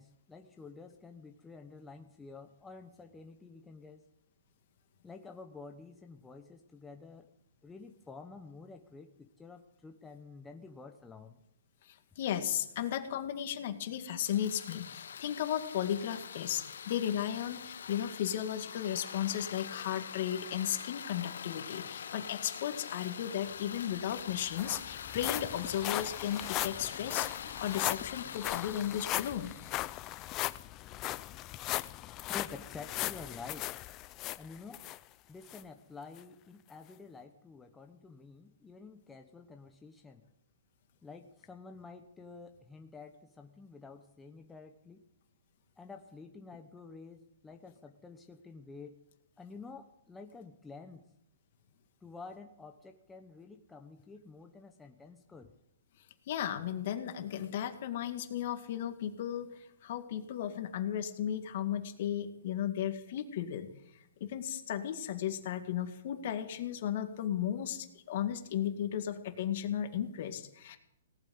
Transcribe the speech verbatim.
Like shoulders can betray underlying fear or uncertainty, we can guess. Like our bodies and voices together really form a more accurate picture of truth and than the words alone. Yes, and that combination actually fascinates me. Think about polygraph tests. They rely on, you know, physiological responses like heart rate and skin conductivity. But experts argue that even without machines, trained observers can detect stress or deception through body language alone. Yes, exactly, you're right. And you know, this can apply in everyday life too, according to me, even in casual conversation. Like someone might uh, hint at something without saying it directly, and a fleeting eyebrow raise, like a subtle shift in weight, and you know, like a glance toward an object can really communicate more than a sentence could. Yeah, I mean, then again, that reminds me of, you know, people, how people often underestimate how much they, you know, their feet reveal. Even studies suggest that, you know, food direction is one of the most honest indicators of attention or interest.